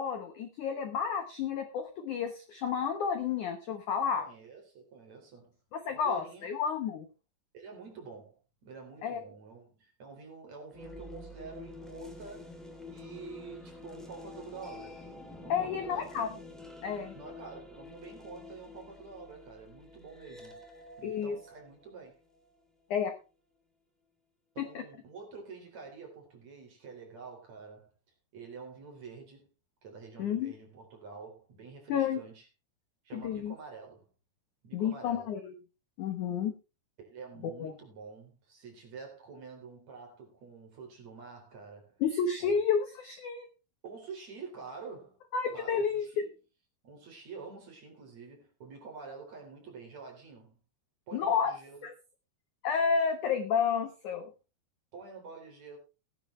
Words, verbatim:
adoro e que ele é baratinho, ele é português, chama Andorinha. Deixa eu falar. Conheço, conheço. Você gosta? Andorinha, Eu amo. ele é muito bom. Ele é muito É, bom. É um, é um vinho, é um vinho que eu considero em conta e, tipo, um pau pra toda obra. É é, e ele não é caro. É, Não é caro. É um vinho bem em conta e é um pau pra toda obra, cara. É muito bom mesmo. Então isso. cai muito bem. É. Um, um outro que eu indicaria português, que é legal, cara, ele é um vinho verde, que é da região do Hum, Verde, em Portugal, bem ai, refrescante. que Chama Bico delícia. Amarelo. Bico Bico Amarelo. amarelo. Uhum. Ele é Boa. muito bom. Se estiver comendo um prato com frutos do mar, cara, Um sushi, com, um sushi. ou um sushi, claro. Ai, que Claro, um delícia. sushi. Um sushi, eu amo sushi, inclusive. O bico amarelo cai muito bem, geladinho. Põe no balde de Nossa. gelo, Ah, trem manso. põe no balde de gelo.